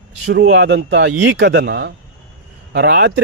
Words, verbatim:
ಶುರುವಾದಂಥ ಈ ಕದನ ರಾತ್ರಿ